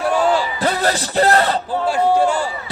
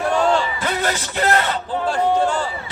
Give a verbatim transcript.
통과시켜라! 통과시켜라!